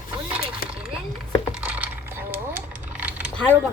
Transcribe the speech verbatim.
오늘의 주제는 바로 바로 막